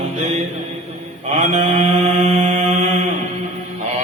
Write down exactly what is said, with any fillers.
ਆਨਾ